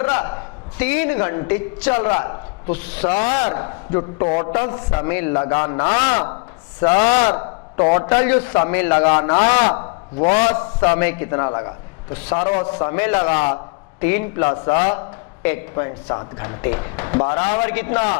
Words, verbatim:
रहा, तीन घंटे चल रहा। तो सर जो टोटल समय लगाना सर टोटल जो समय लगाना वह समय कितना लगा? तो सर वह समय लगा तीन प्लस एक पॉइंट सात घंटे बराबर कितना?